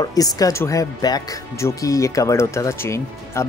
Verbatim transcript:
और इसका जो है बैक जो कि ये कवर्ड होता था चेन, अब